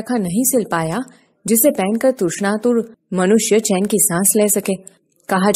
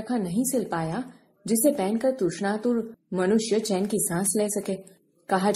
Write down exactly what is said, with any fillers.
का नहीं सिल पाया जिसे पहनकर तृष्णातुर मनुष्य चैन की सांस ले सके। कहा